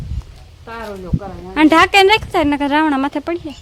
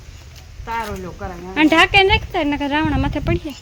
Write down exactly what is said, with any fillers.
તારો લો કરાય અને ઢાકેને રાખતા નકર રાવણા માથે પડીએ